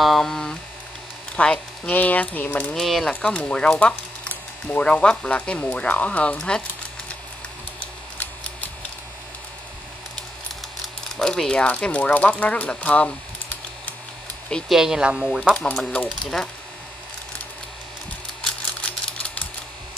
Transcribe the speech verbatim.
um, thoạt nghe thì mình nghe là có mùi rau bắp. Mùi rau bắp là cái mùi rõ hơn hết. Bởi vì uh, cái mùi rau bắp nó rất là thơm, y chang như là mùi bắp mà mình luộc vậy đó.